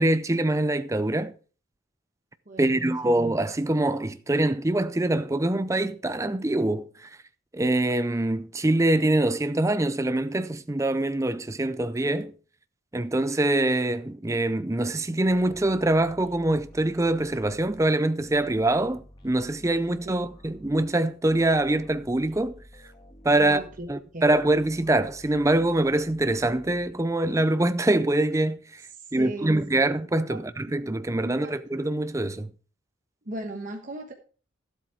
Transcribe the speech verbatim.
de Chile más en la dictadura, pero Buenísimo. así como historia antigua, Chile tampoco es un país tan antiguo. Em, Chile tiene doscientos años solamente, fue fundado en mil ochocientos diez. Entonces, em, no sé si tiene mucho trabajo como histórico de preservación, probablemente sea privado. No sé si hay mucho, mucha historia abierta al público para, Ok, ok. para poder visitar. Sin embargo, me parece interesante como la propuesta y puede que, que me ponga a Sí. investigar respuesta al respecto, porque en verdad no recuerdo mucho de eso. Bueno, más como te